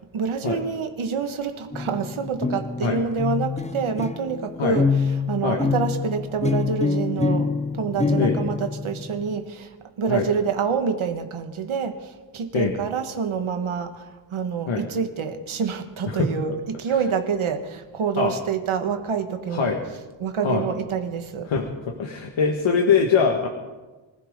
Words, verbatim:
ブラジルはい。に移住するとか住むとかってはい。いうのではなくて、まあ、とにかはい。くあのはい。新しくできたブラジル人の友達ええ。仲間たちと一緒にブラはい。ジルで会おうみたいな感じで来てかええ。らそのままあの居はい。ついてしまったという勢いだけで行動していあ、た若い時のはい。若気のはい。至りです。え、それで、じゃあ、